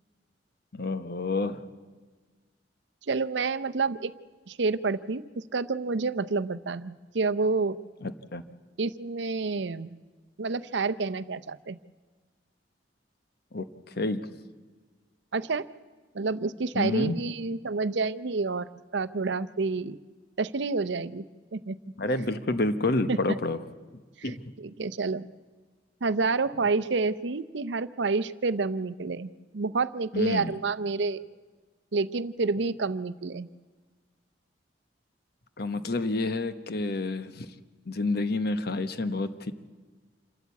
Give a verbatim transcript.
ओहो। चलो मैं मतलब एक शेर पढ़ती हूँ, उसका तुम मुझे मतलब बताना कि अब वो अच्छा। इसमें मतलब शायर कहना क्या चाहते हैं। ओके। अच्छा है, मतलब उसकी शायरी हम्म। भी समझ जाएंगी और उसका थोड़ा सी तशरीह हो जाएगी। अरे बिल्कुल बिल्कुल, पढ़ो पढ़ो। ठीक है चलो। हजारों ख्वाहिशें ऐसी कि हर ख्वाहिश पे दम निकले, बहुत निकले हम्म। अरमा मेरे, लेकिन फिर भी कम निकले। का मतलब ये है कि जिंदगी में ख्वाहिशें बहुत थी,